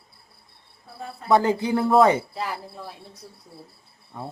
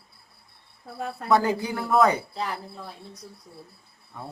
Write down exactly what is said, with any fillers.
บ้านเลขที่หนึ่งร้อยจ้าหนึ่งร้อยหนึ่งศูนย์ศูนย์เอา